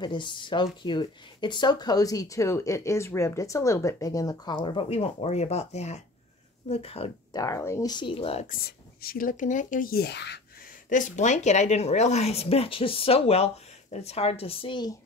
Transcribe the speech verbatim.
It is so cute. It's so cozy too. It is ribbed. It's a little bit big in the collar, but we won't worry about that. Look how darling she looks. Is she looking at you? Yeah. This blanket, I didn't realize matches so well that it's hard to see.